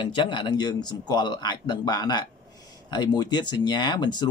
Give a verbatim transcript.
chẳng hạn đang dương xung quanh ai đằng bà nè hay mùi tiết sinh nhá mình